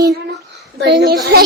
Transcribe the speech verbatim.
Balik na